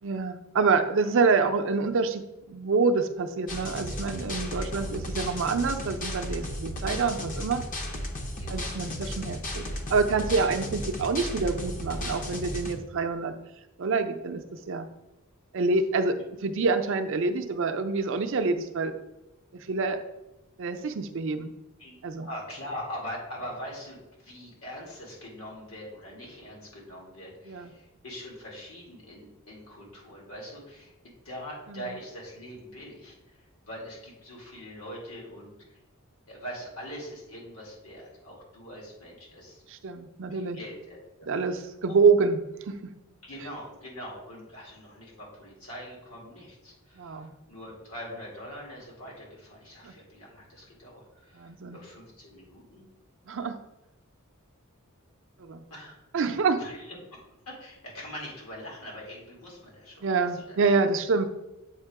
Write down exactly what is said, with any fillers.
Ja, aber das ist ja dann auch 'n Unterschied, wo das passiert, ne? Also, ich meine, in Deutschland ist es ja noch mal anders, da sind dann die Polizei da und was immer. Also, ich meine, das ist ja schon heftig. Aber kannst du ja im Prinzip auch nicht wieder gutmachen, auch wenn der denen jetzt dreihundert Dollar gibt, dann ist das ja erle also, für die anscheinend erledigt, aber irgendwie ist auch nicht erledigt, weil der Fehler, der lässt sich nicht beheben. Also Ja klar, aber aber weißt du, wie ernst es genommen wird oder nicht ernst genommen wird, Ja. ist schon verschieden in in Kulturen, weißt du? Da da Mhm. ist das Leben billig, weil es gibt so viele Leute und, äh, weißt du, alles ist irgendwas wert, auch du als Mensch, das Stimmt, wie natürlich. Geld, äh, Ist alles und gewogen. Genau, genau. Und also, noch nicht mal Polizei gekommen, nichts. Wow. Nur dreihundert Dollar und dann ist er weitergefahren. Ich sage: „Ja, wie lange hat das gedauert?“ „Ja, Wahnsinn. fünfzehn Minuten.“ Irre. Da kann man nicht drüber lachen, aber irgendwie muss man das schon, weißt Ja, du? ja, Das ja, das stimmt.